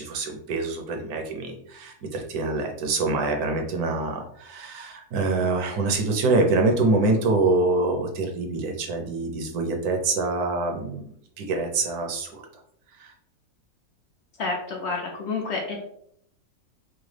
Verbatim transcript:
ci fosse un peso sopra di me che mi mi trattiene a letto. Insomma, è veramente una ehm, una situazione, veramente un momento terribile, cioè di di svogliatezza, mhmm, pigrezza assurda. Certo, guarda, comunque è